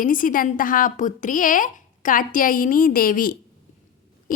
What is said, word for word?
ಜನಿಸಿದಂತಹ ಪುತ್ರಿಯೇ Katyayini Devi.